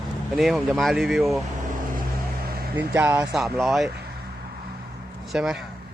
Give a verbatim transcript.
วันนี้ผมจะมารีวิวนินจาสามร้อยใช่ไหม